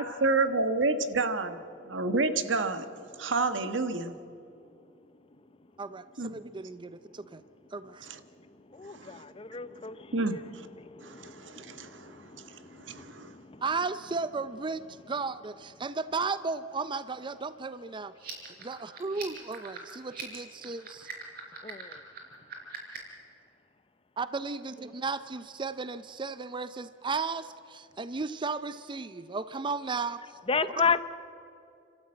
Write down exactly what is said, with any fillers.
I serve a rich God, a rich God. Hallelujah. All right. Some of you didn't get it. It's okay. All right. Oh, God. Mm. I serve a rich God. And the Bible, oh my God, y'all don't play with me now. Y'all, ooh, all right. See what you did, sis? Mm. I believe it's in Matthew seven and seven where it says, ask and you shall receive. Oh, come on now. That's right.